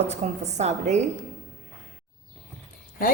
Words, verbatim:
Como vous savez.